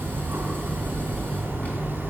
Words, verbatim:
(no speech)